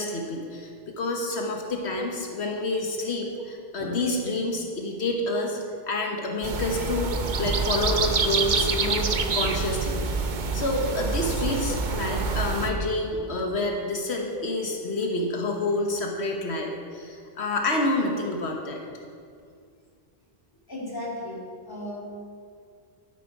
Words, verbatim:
sleeping, because some of the times when we sleep, uh, these dreams irritate us and make us to like follow those more consciously. So uh, this feels like uh, my dream uh, where the self is living a whole separate life. Uh, I know nothing about that. Exactly. Uh,